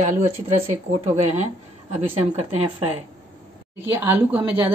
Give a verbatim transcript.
आलू अच्छी तरह से कोट हो गए हैं। अब इसे हम करते हैं फ्राई। देखिए आलू को हमें ज्यादा